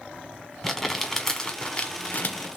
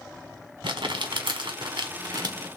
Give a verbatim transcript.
(no speech)